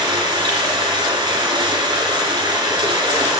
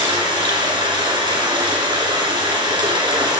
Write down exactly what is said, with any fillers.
(no speech)